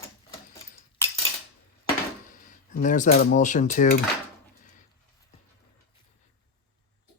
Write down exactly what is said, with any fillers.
And there's that emulsion tube.